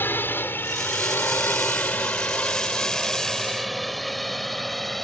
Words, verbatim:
(no speech)